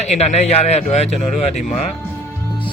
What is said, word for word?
အင်တာနက်ရတဲ့အတွက်ကျွန်တော်တို့ကဒီမှာ